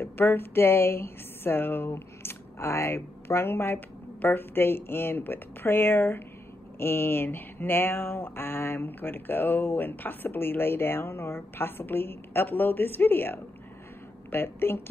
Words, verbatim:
birthday, so I brung my birthday in with prayer, and now I'm going to go and possibly lay down or possibly upload this video. But thank you.